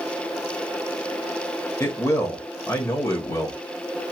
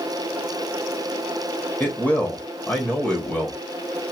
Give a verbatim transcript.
It will. I know it will.